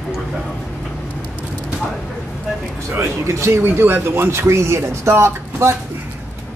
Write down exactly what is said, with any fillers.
So as you can see, we do have the one screen here that's dark, but